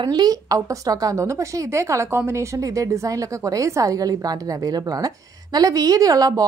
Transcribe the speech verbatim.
Currently out of സ്റ്റോക്കാന്ന് തോന്നുന്നു. പക്ഷേ ഇതേ കളർ കോമ്പിനേഷനിൽ ഇതേ ഡിസൈനിലൊക്കെ കുറേ സാരികൾ ഈ ബ്രാൻഡിന് അവൈലബിൾ ആണ്. നല്ല വീതിയുള്ള